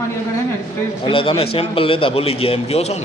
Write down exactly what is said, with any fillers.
એટલે તમે સેમ્પલ લેતા ભૂલી ગયા એમ કહો છો ને?